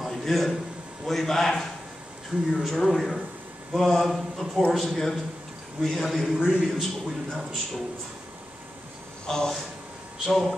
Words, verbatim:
I did, way back two years earlier. But, of course, again, we had the ingredients, but we didn't have the stove. Uh, so